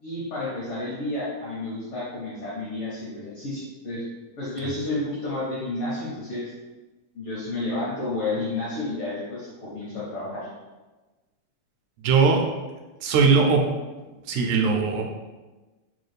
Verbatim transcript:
Y para empezar el día, a mí me gusta comenzar mi día haciendo ejercicio. Entonces, pues yo sí soy un poquito más de gimnasio, entonces yo sí me levanto, voy al gimnasio y ya después comienzo a trabajar. Yo soy lo, op- sí, lo